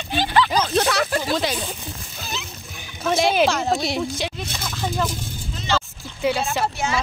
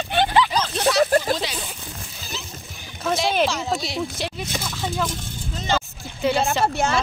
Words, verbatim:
Oh, you tak aku tengok. Kau saya dia pergi kucing dekat ayam. Kita dah siap